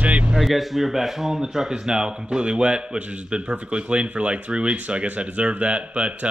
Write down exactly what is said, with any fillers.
shape. All right guys, we are back home. The truck is now completely wet, which has been perfectly clean for like three weeks, so I guess I deserve that. But uh,